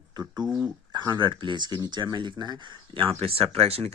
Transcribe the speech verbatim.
तो two hundred place के नीचे हमें लिखना है। यहाँ पे सब्ट्रैक्शन